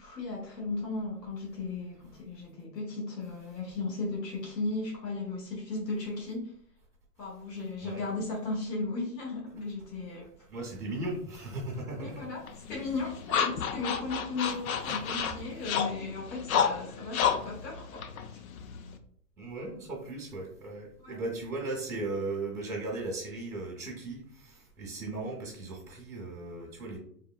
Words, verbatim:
Oui, il y a très longtemps, heu, quand j'étais quand é j'étais petite, heu, La fiancée de Chucky, je crois il y avait aussi Le fils de Chucky. Enfin bon, j'ai j'ai Ouais. regardé certains films, oui, mais j'étais Ouais, c'était mignon. Oui, voilà, c'était mignon. C'était mes premiers films d'horreur, heu, et en fait ça ça va, ça fait pas peur, quoi. Ouais, sans plus, ouais. ouais. Et Ouais. bah, tu vois, là, c'est. Euh, bah, j'ai regardé la série euh, Chucky, et c'est marrant parce qu'ils ont repris, euh, tu vois, les